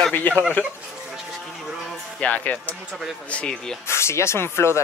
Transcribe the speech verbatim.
Me ha pillado, bro. Pero es que skinny, bro. Ya, que... Da mucha pereza. Ya. Sí, tío. Uf, si ya es un flow de